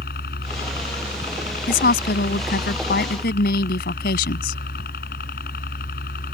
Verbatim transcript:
His hospital would cover quite a good many defalcations.